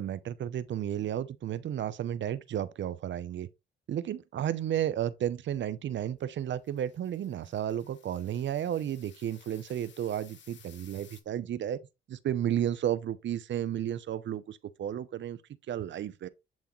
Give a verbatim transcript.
Matter करते तुम ये ले आओ तो तुम्हें तो नासा में डायरेक्ट जॉब के ऑफर आएँगे। लेकिन आज मैं अ, टेंथ में नाइंटी नाइन परसेंट लाके बैठा हूँ लेकिन नासा वालों का कॉल नहीं आया और ये देखिए इन्फ्लुएंसर ये तो आज इतनी तगड़ी लाइफ़स्टाइल जी रहा है, जिसपे मिलियंस ऑफ रुपीज़ हैं, मिलियंस ऑफ लोग उसको फॉलो कर रहे हैं, उसकी क्या लाइफ़ है।